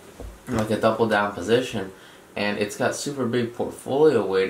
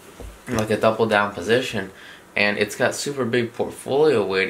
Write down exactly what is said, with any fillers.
like a double down position, and it's got super big portfolio weight